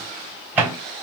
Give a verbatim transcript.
(no speech)